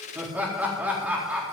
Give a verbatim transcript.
(no speech)